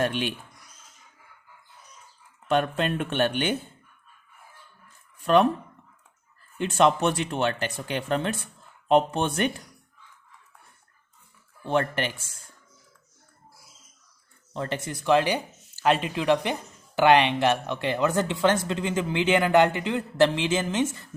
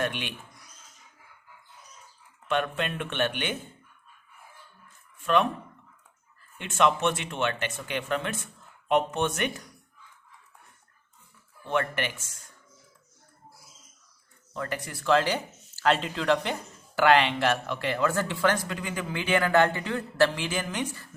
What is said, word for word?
perpendicularly from its opposite vertex. Okay, from its opposite vertex. Vertex is called a altitude of a triangle. Okay, what is the difference between the median and altitude? The median means